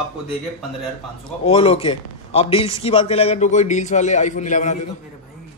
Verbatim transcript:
आपको देंगे पंद्रह हजार पाँच सौ का। All okay. आप डील्स की बात करें, अगर तो कोई डील्स वाले आईफोन इलेवन आते तो